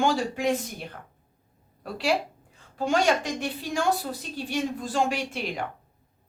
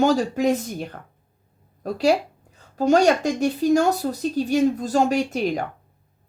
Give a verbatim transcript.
de plaisir. Ok? Pour moi, il y a peut-être des finances aussi qui viennent vous embêter là.